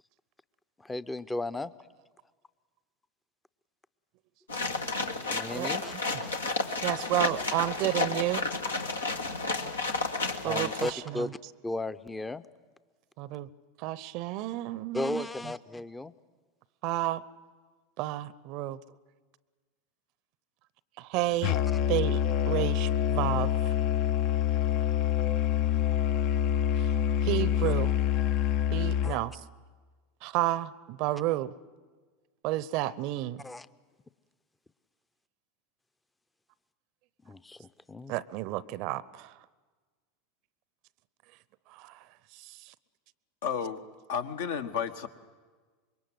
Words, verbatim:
How are you doing, Joanna? Can you hear me? Yes, well, I'm good, and you? I'm very good. You are here. Baruch Hashem. Joe, I cannot hear you. Ha Baruch. Hey, Beit Resh Vav. Hebrew. He, no. Ha Baruch. What does that mean? One second. Let me look it up. Oh, I'm going to invite some.